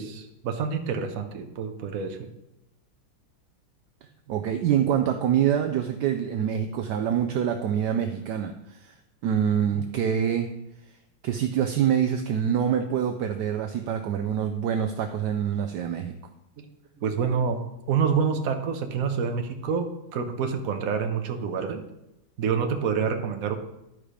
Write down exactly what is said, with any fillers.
bastante interesante, podría decir. Ok, y en cuanto a comida, yo sé que en México se habla mucho de la comida mexicana. Mm, ¿qué, qué sitio así me dices que no me puedo perder así para comerme unos buenos tacos en la Ciudad de México? Pues bueno, unos buenos tacos aquí en la Ciudad de México creo que puedes encontrar en muchos lugares. Digo, no te podría recomendar